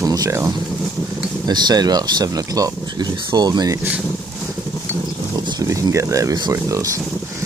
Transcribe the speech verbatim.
Down. They said about seven o'clock, which gives me four minutes. Hopefully we can get there before it does.